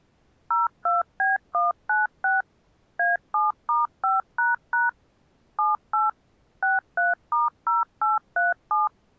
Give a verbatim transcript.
(no speech)